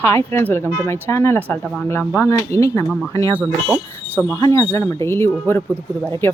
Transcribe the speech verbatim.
Hi friends, welcome to my channel. அசால்ட்டாக வாங்கலாம் வாங்க. இன்றைக்கி நம்ம மஹன்யாஸ் வந்திருக்கோம். ஸோ மஹன்யாஸில் நம்ம டெய்லி ஒவ்வொரு புது புது வெரைட்டி ஆஃப்